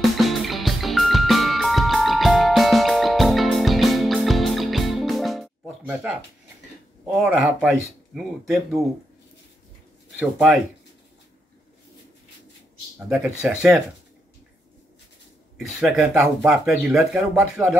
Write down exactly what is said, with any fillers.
Posso começar? Ora, rapaz, no tempo do seu pai, na década de sessenta, eles frequentavam o bar predileto, que era o bar de Filadélfia.